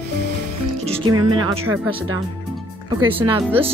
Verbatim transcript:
Just give me a minute, I'll try to press it down. Okay, so now this